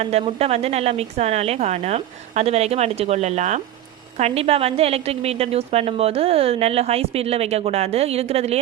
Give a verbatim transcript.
அந்த முட்டை வந்து நல்லா மிக்ஸ் ஆனாலே காணும், அது வரைக்கும் அடித்து கொள்ளலாம். கண்டிப்பாக வந்து எலக்ட்ரிக் பீட்டர் யூஸ் பண்ணும்போது நல்ல ஹை ஸ்பீடில் வைக்கக்கூடாது, இருக்கிறதுலேயே